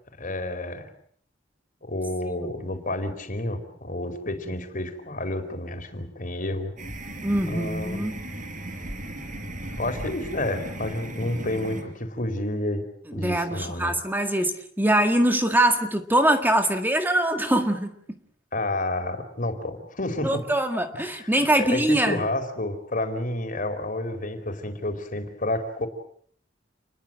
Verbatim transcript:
É, o, no palitinho, o espetinho de queijo coalho, eu também acho que não tem erro. Uhum. Eu acho que eles, é, não tem muito o que fugir disso. É, no churrasco é mais isso. E aí no churrasco tu toma aquela cerveja ou não toma? Ah, não tomo. Não toma? Nem caipirinha? É que churrasco, pra mim, é um evento assim que eu sempre pra